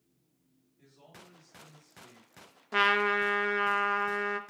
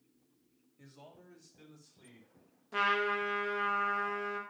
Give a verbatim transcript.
is always going to sleep.